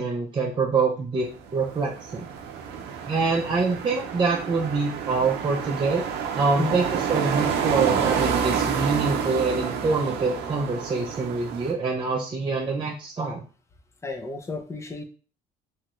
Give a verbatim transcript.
and can provoke deep reflection. And I think that would be all for today. Um, thank you so much for having this meaningful and informative conversation with you, and I'll see you on the next time. I also appreciate